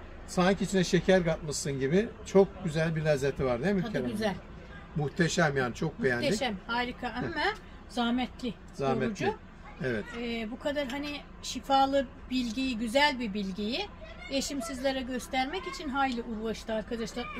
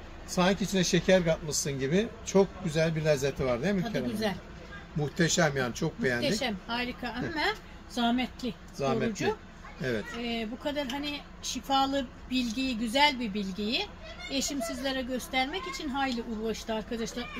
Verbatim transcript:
Sanki içine şeker katmışsın gibi çok güzel bir lezzeti var değil mi? Tadı Kerem? Güzel. Muhteşem yani, çok beğendik. Muhteşem, harika ama zahmetli. Zahmetli. Yorucu. Evet. Ee, bu kadar hani şifalı bilgiyi, güzel bir bilgiyi eşim sizlere göstermek için hayli uğraştı arkadaşlar.